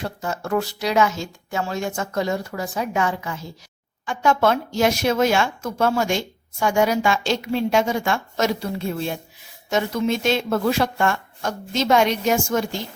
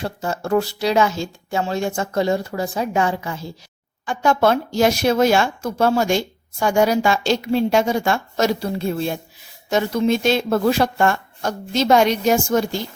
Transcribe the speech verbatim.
शकता रोस्टेड आहेत, त्यामुळे त्याचा कलर थोडासा डार्क आहे। आता आपण या शेवया तुपामध्ये साधारणतः एक मिनिटाकरता परतून घेऊयात। तर तुम्ही ते बघू शकता, अगदी बारीक गॅसवरती